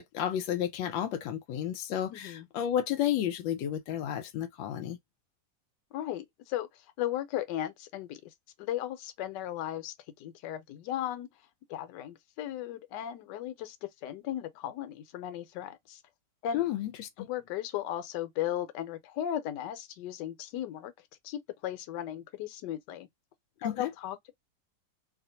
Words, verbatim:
obviously they can't all become queens. So, Mhm. uh, what do they usually do with their lives in the colony? Right. So the worker ants and bees, they all spend their lives taking care of the young, gathering food, and really just defending the colony from any threats. And Oh, the interesting. workers will also build and repair the nest using teamwork to keep the place running pretty smoothly. And they'll Okay. talk